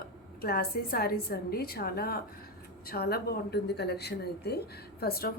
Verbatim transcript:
Classy saris అండి, చాలా చాలా బాగుంటుంది కలెక్షన్ అయితే. First of